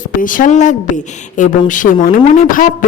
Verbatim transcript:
special লাগবে এবং সে মনে মনে ভাববে